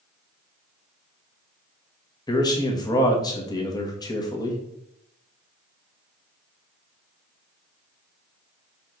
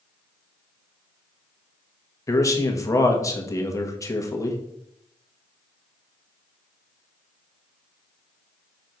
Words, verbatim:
"Heresy and fraud," said the other cheerfully.